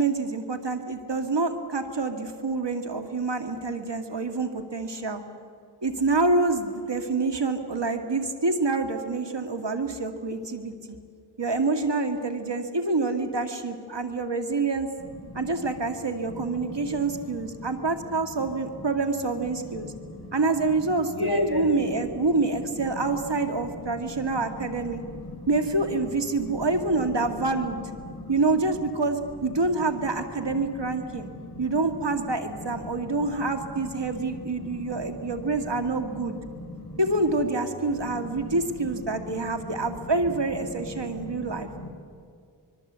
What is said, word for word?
is important. It does not capture the full range of human intelligence or even potential. It narrows the definition, like this, this narrow definition overlooks your creativity, your emotional intelligence, even your leadership and your resilience, and just like I said, your communication skills and practical solving, problem solving skills. And as a result, students who may, who may excel outside of traditional academic may feel invisible or even undervalued, you know, just because you don't have that academic ranking, you don't pass that exam, or you don't have this heavy, you, your, your grades are not good. Even though their skills are, these skills that they have, they are very, very essential in real life.